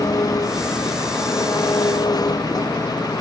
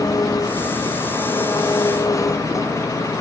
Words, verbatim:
(no speech)